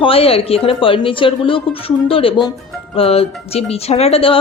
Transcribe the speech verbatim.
হয় আর কি। এখানে ফার্নিচারগুলোও খুব সুন্দর এবং যে বিছানাটা দেওয়া